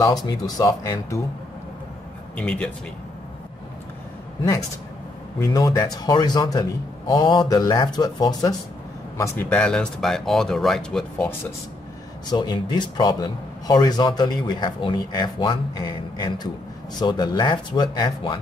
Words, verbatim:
allows me to solve N two immediately. Next, we know that horizontally, all the leftward forces must be balanced by all the rightward forces. So in this problem, horizontally we have only F one and N two. So the leftward F one